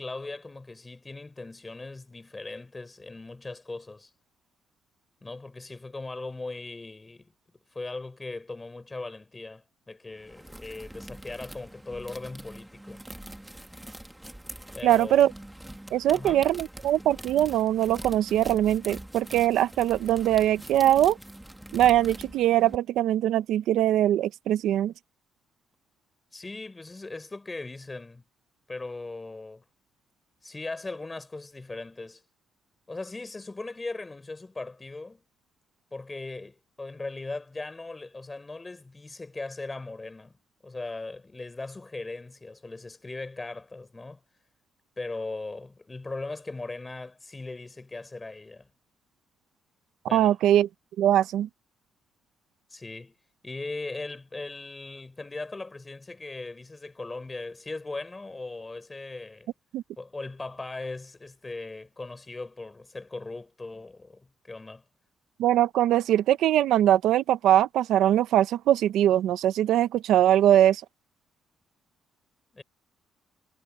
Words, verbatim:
Claudia como que sí tiene intenciones diferentes en muchas cosas, ¿no? Porque sí fue como algo muy, fue algo que tomó mucha valentía, de que eh, desafiara como que todo el orden político. Claro, pero Pero, eso de que había ajá, renunciado al partido no, no lo conocía realmente, porque él hasta lo- donde había quedado me habían dicho que ella era prácticamente una títere del expresidente. sí, pues es, es lo que dicen, pero sí hace algunas cosas diferentes. O sea, sí, se supone que ella renunció a su partido porque en realidad ya no, le- o sea, no les dice qué hacer a Morena. O sea, les da sugerencias o les escribe cartas, ¿no? Pero el problema es que Morena sí le dice qué hacer a ella. Ah, Bueno, ok, lo hacen. sí. ¿Y el, el candidato a la presidencia que dices de Colombia, sí es bueno o ese o, o el papá es este conocido por ser corrupto? ¿O ¿Qué onda? Bueno, con decirte que en el mandato del papá pasaron los falsos positivos, no sé si te has escuchado algo de eso.